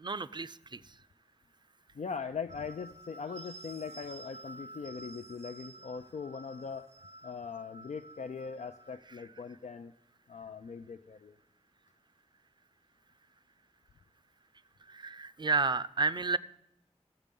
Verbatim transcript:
No, no, please, please. Yeah, I like I just say I was just saying like I I completely agree with you. Like it is also one of the uh, great career aspect like one can uh, make their career. Yeah, I mean, like,